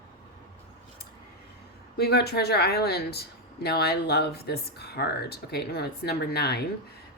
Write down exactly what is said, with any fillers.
We've got Treasure Island. Now, I love this card. Okay, remember, it's number nine.